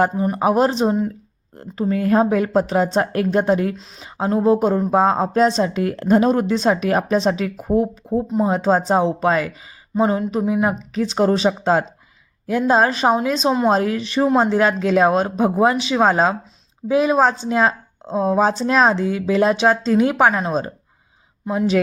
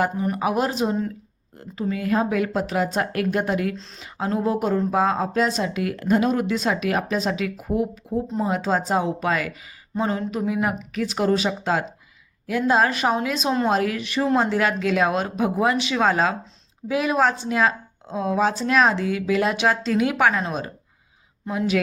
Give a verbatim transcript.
म्हणून आवर्जून तुम्ही ह्या बेलपत्राचा एकदा तरी अनुभव करून पहा. आपल्यासाठी धनवृद्धीसाठी आपल्यासाठी खूप खूप महत्त्वाचा उपाय म्हणून तुम्ही नक्कीच करू शकतात. यंदा श्रावणी सोमवारी शिव मंदिरात गेल्यावर भगवान शिवाला बेल वाचण्या वाचण्याआधी बेलाच्या तिन्ही पानांवर म्हणजे